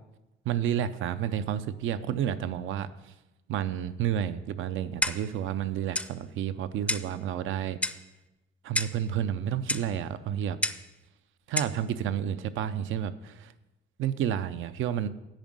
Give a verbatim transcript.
มันรีแลกซ์นะในความรู้สึกพี่คนอื่นอาจจะมองว่ามันเหนื่อยหรือมันอะไรอย่างเงี้ยแต่พี่รู้สึกว่ามันรีแลกซ์สำหรับพี่เพราะพี่รู้สึกว่าเราได้ทำอะไรเพลินๆมันไม่ต้องคิดอะไรอ่ะบางทีแบบถ้าแบบทำกิจกรรมอย่างอื่นใช่ปะอย่างเช่นแบบเล่นกีฬาอย่างเงี้ยพี่ว่ามัน